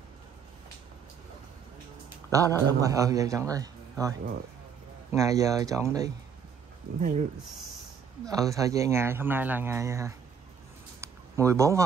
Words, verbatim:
Đó đó đúng rồi, ừ giờ chọn đây. Rồi. Rồi. Ngày giờ chọn đi. Ừ thời gian ngày hôm nay là ngày mười bốn